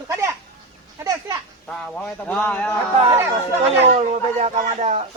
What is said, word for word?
Kadek, kadek siap. Tak, wahai tak boleh. Tak, tak, tak, tak,